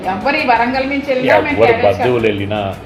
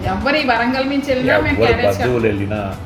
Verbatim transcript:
ఎవరి వరంగల్ నుంచి వెళ్ళినా ఎవరు బద్దులు వెళ్ళినా